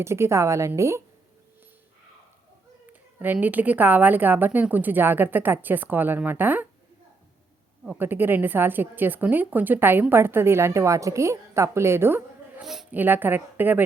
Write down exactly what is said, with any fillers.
రెండిట్లకి కావాలండి, రెండిట్లకి కావాలి కాబట్టి నేను కొంచెం జాగ్రత్తగా కట్ చేసుకోవాలన్నమాట. ఒకటికి రెండు సార్లు చెక్ చేసుకుని, కొంచెం టైం పడుతుంది ఇలాంటి వాటికి, తప్పులేదు. ఇలా కరెక్ట్గా